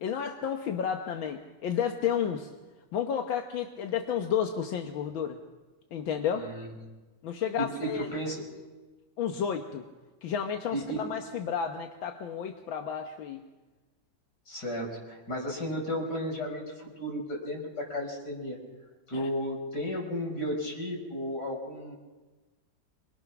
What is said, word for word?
Ele não é tão fibrado também. Ele deve ter uns... Vamos colocar aqui, ele deve ter uns doze por cento de gordura. Entendeu? Hum. Não chega a ser uns oito. Que geralmente é um que tá mais fibrado, né? Que tá com oito para baixo aí. Certo. Mas assim, no teu planejamento futuro dentro da calistenia, tu tem algum biotipo, algum